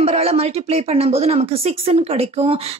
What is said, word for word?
நம்பரால multiply பண்ணும்போது நமக்கு six ன்னு கிடைக்கும்.